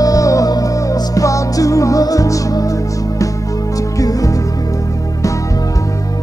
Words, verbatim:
It's far too much to give.